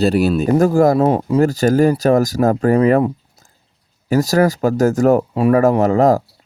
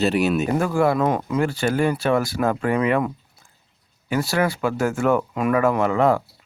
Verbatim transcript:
జరిగింది. ఇందుకు గాను మీరు చెల్లించవలసిన ప్రీమియం ఇన్సూరెన్స్ పద్ధతిలో ఉండడం వల్ల